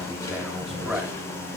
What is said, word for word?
these animals. Right.